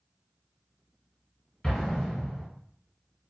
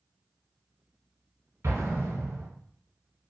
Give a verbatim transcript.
(no speech)